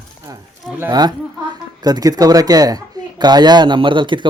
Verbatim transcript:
ಹಾಂ ಕದ್ ಕಿತ್ಕೊಬರಕ್ಕೆ ಕಾಯ ನಮ್ಮರದಲ್ಲಿ ಕಿತ್ಕೊ